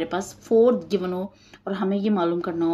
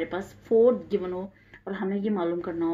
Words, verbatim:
मेरे पास fourth given हो और हमें ये मालूम करना हो